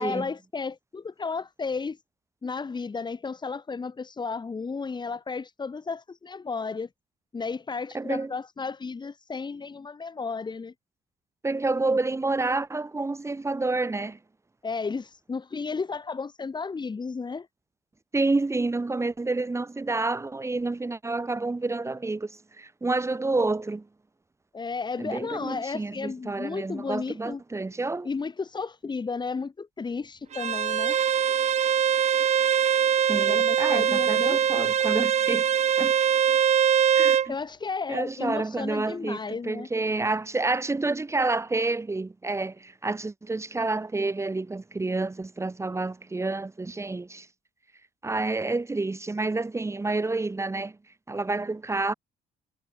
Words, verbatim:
Aí ela sim. esquece tudo que ela fez na vida, né? Então, se ela foi uma pessoa ruim, ela perde todas essas memórias, né? E parte É para a por- próxima vida sem nenhuma memória, né? porque o Goblin morava com o ceifador, né? É, eles, no fim, eles acabam sendo amigos, né? Sim, sim, no começo eles não se davam e no final acabam virando amigos. Um ajuda o outro. É, é, É be- bem não, é bonitinha assim, essa é história muito mesmo, eu gosto bonito bastante. Eu, e muito sofrida, né? Muito triste também, né? É uma ah, é, historinha confesso que bem eu choro quando eu assisto. Eu acho que é, Eu choro quando emociona eu assisto, demais, né? porque a, ati- a atitude que ela teve, é, a atitude que ela teve ali com as crianças, para salvar as crianças, gente, ah, é, é triste, mas assim, uma heroína, né? Ela vai com o carro.